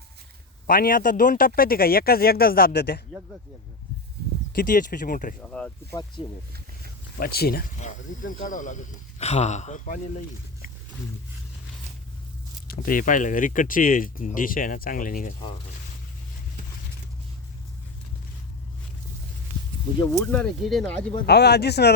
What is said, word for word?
पाणी आता दोन टप्प्यात आहे का एकाच एकदाच दाब देत्या? एकदाच एकदाच. किती एच पीची मोटर आहे? ती पाचशे आहे. पाचशे ना? रिटर्न काढावं लागत. हां पाणी लई. आता हे पाहिलं रिकटची डिश आहे ना चांगली निघाली. हां म्हणजे उडणारे किडे ना अजिबात दिसणार